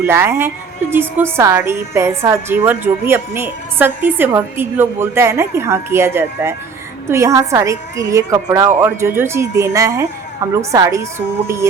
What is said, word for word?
बुलाए हैं, तो जिसको साड़ी, पैसा, जेवर जो भी अपने शक्ति से भक्ति लोग बोलता है ना कि हाँ किया जाता है, तो यहाँ सारे के लिए कपड़ा और जो जो चीज़ देना है हम लोग साड़ी, सूट, ये